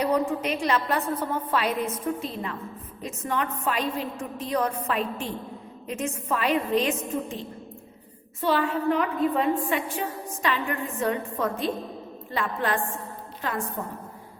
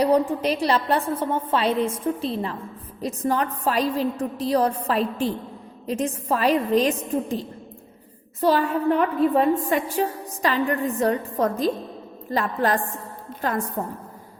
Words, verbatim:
I want to take Laplace transform of phi raised to t now. It's not five into t or phi t. It is phi raised to t. So I have not given such a standard result for the Laplace transform.